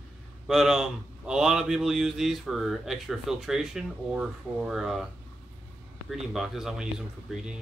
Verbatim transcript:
But um, a lot of people use these for extra filtration or for uh, breeding boxes. I'm going to use them for breeding.